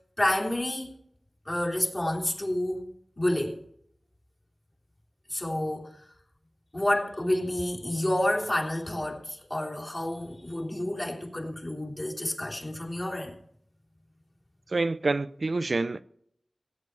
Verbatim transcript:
primary uh, response to bullying. So, what will be your final thoughts, or how would you like to conclude this discussion from your end? So, in conclusion,